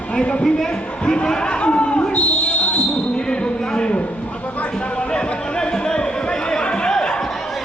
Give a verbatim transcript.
ไปกับพี่เล็กพี่เล็กโอ้โหโอ้โห